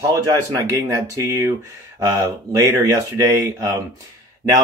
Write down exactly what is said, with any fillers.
apologize for not getting that to you uh, later yesterday. Um, now,